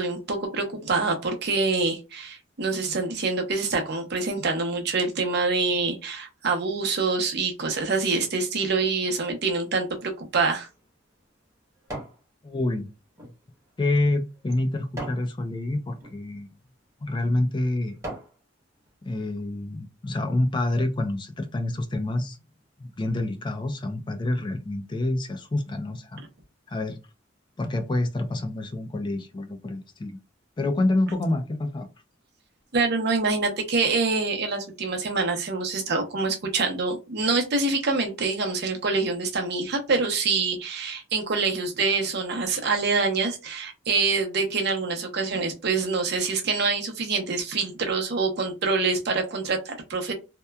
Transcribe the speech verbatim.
Estoy un poco preocupada porque nos están diciendo que se está como presentando mucho el tema de abusos y cosas así de este estilo y eso me tiene un tanto preocupada. Uy, qué penita escuchar eso, Levi, porque realmente, eh, o sea, un padre cuando se tratan estos temas bien delicados, a un padre realmente se asusta, ¿no? O sea, a ver, ¿por qué puede estar pasando eso en un colegio o algo por el estilo? Pero cuéntame un poco más, ¿qué ha pasado? Claro, no, imagínate que eh, en las últimas semanas hemos estado como escuchando, no específicamente, digamos, en el colegio donde está mi hija, pero sí en colegios de zonas aledañas, eh, de que en algunas ocasiones, pues no sé si es que no hay suficientes filtros o controles para contratar profe-